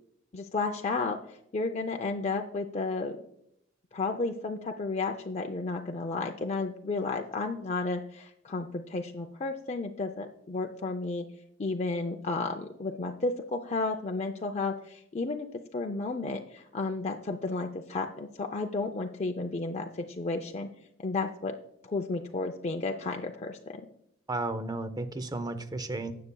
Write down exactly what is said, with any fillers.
just lash out, you're gonna end up with a probably some type of reaction that you're not gonna like. And I realize I'm not a confrontational person. It doesn't work for me, even um, with my physical health, my mental health, even if it's for a moment um, that something like this happens. So I don't want to even be in that situation. And that's what pulls me towards being a kinder person. Wow, no, thank you so much for sharing.